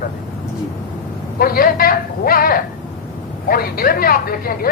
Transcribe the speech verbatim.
तो ये हुआ है। और ये भी आप देखेंगे